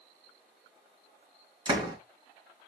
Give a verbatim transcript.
(no speech)